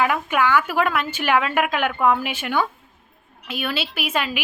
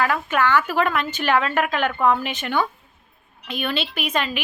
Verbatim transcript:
Madam cloth కూడా మంచి lavender colour combination, unique piece అండి.